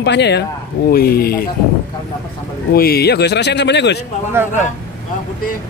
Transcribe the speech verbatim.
Sampahnya ya. Wih. Wih, ya Gus, rasain sampahnya Gus. Benar, bro. Bawang putih.